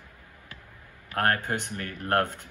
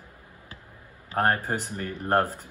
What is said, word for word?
I personally loved